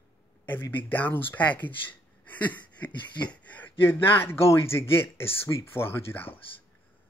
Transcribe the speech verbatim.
every McDonald's package, you're not going to get a sweep for one hundred dollars.